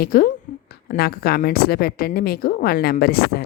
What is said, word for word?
మీకు నాకు కామెంట్స్లో పెట్టండి, మీకు వాళ్ళ నెంబర్ ఇస్తారు.